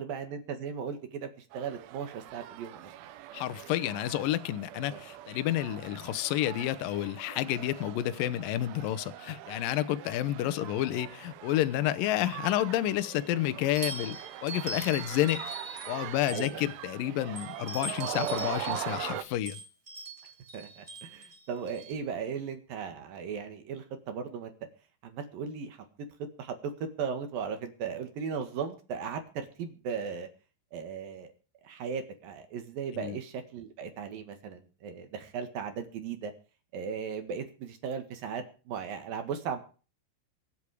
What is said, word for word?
بقى إن أنت زي ما قُلت كده بتشتغل اتناشر ساعة في اليوم أصلًا. حرفيًا، أنا عايز أقول لك إن أنا تقريبًا ال الخاصية ديّة أو الحاجة ديّة موجودة فيّا من أيام الدراسة، يعني أنا كنت أيام الدراسة باقول إيه، باقول إن أنا ياه! أنا قدّامي لسه ترم كامل وآجي في الآخر أتزنق وأقعد بقى أذاكر أيوه. تقريبًا أربعة وعشرين ساعة في أربعة وعشرين ساعة حرفيًا. طب إيه بقى، إيه اللي أنت يعني إيه الخطة برضه ما أنت عمّال تقول لي حطيت خطة، حطيت خطة أموت وأعرف، أنت قُلت لي نظّمت أعدت ترتيب آآ حياتك، ع إزاي بقى، إيه إمم. الشكل اللي بقيت عليه مثلًا، آآ دخّلت عادات جديدة، آآ بقيت بتشتغل في ساعات معي ع بُص عم